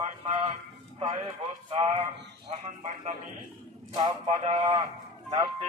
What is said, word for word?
Mantan saya bosan aman bandami sapada nanti